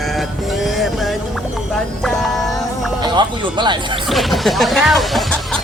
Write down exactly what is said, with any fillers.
เดบันบันจาไอ้ออฟกูหยุดเมื่อไหร่แล้ว